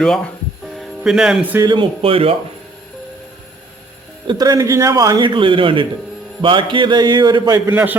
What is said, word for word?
രൂപ, പിന്നെ എം സിയിൽ മുപ്പത് രൂപ. ഇത്ര എനിക്ക് ഞാൻ വാങ്ങിയിട്ടുള്ളൂ ഇതിന് വേണ്ടിയിട്ട്. ബാക്കി ഇത് ഈ ഒരു പൈപ്പിൻ്റെ